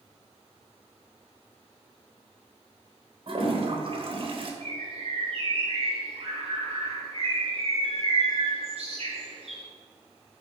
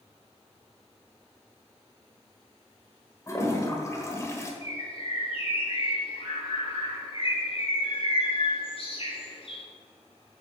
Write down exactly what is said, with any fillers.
(no speech)